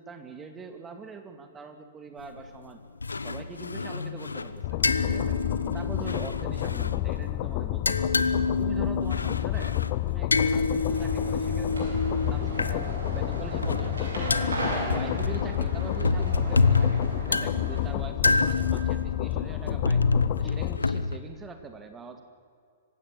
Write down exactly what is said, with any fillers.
তার নিজের যে লাভ হলো এরকম না, তার হচ্ছে পরিবার বা সমাজ সবাইকে কিন্তু সে আলোকিত করতে পারতেছে। তারপর ধরো অর্থের হিসাব করতে, এটা কিন্তু আমাদের বলতে তুমি ধরো তোমার সংসারে তুমি একজন চাকরি করে সেক্ষেত্রে তার সংসার বেতন করে সে পঞ্চাশ হাজার, ওয়াইফ যদি চাকরি তার ওয়াইফ যদি স্বাধীন করতে থাকে, তার ওয়াইফ যদি মাসে তিরিশ হাজার টাকা পায় সেটা কিন্তু সে সেভিংসও রাখতে পারে বা